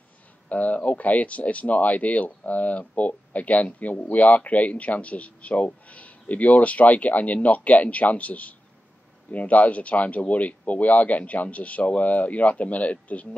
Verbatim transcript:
uh, okay, it's it's not ideal, uh, but again, you know, we are creating chances. So if you're a striker and you're not getting chances, you know, that is a time to worry. But we are getting chances. So uh, you know, at the minute, there's no